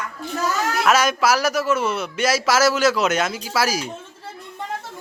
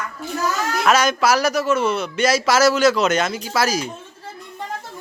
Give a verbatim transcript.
আরে আমি পারলে তো করবো, বেআই পারে বলে করে, আমি কি পারি?